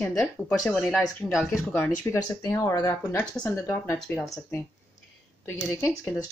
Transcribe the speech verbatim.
के अंदर ऊपर से वनीला आइसक्रीम डाल के इसको गार्निश भी कर सकते हैं, और अगर आपको नट्स पसंद है तो आप नट्स भी डाल सकते हैं। तो ये देखें इसके अंदर